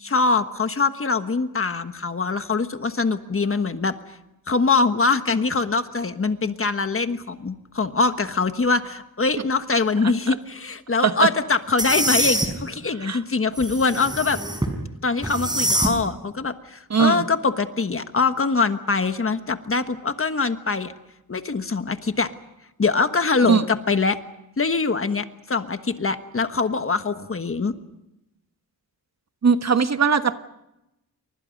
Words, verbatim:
ชอบเขาชอบที่เราวิ่งตามเขาอะแล้วเขารู้สึกว่าสนุกดีมันเหมือนแบบเขามองว่าการที่เขานอกใจอะมันเป็นการละเล่นของของอ้อกับเขาที่ว่าเอ้ยนอกใจวันนี้แล้วอ้อจะจับเขาได้ไหมอย่างเขาคิดอย่างนั้นจริงๆอะคุณอ้วนอ้อก็แบบตอนที่เขามาคุยกับอ้อเขาก็แบบอืเอมอก็ปกติอะอ้อก็งอนไปใช่ไหมจับได้ปุ๊บอ้อก็งอนไปอะไม่ถึงสองอาทิตย์อะเดี๋ยวอ้อก็ฮัลโหลอืมกลับไปแล้วแล้วอยู่ๆอันเนี้ยสองอาทิตย์แล้วแล้วเขาบอกว่าเขาเคว้ง อืมเขาไม่คิดว่าเราจะ